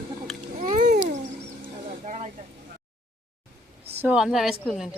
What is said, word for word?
So అందరూ ice cream తింటారు.